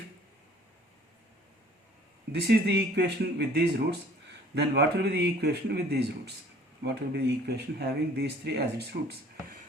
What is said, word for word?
this is the equation with these roots, then what will be the equation with these roots? What will be the equation having these three as its roots?